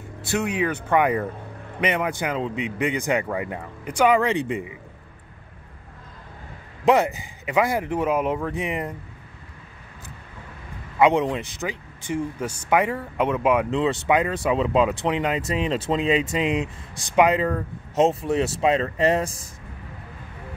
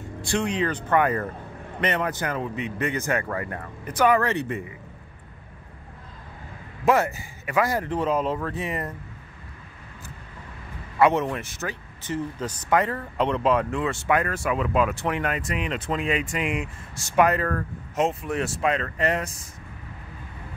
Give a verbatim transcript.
two years prior, man, my channel would be big as heck right now. It's already big. But if I had to do it all over again, I would have went straight to the Spider. I would have bought a newer Spider. So I would have bought a twenty nineteen, a twenty eighteen Spider, hopefully a Spider S.